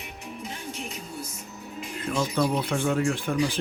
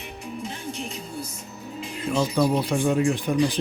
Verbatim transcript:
Şu alttan voltajları göstermesi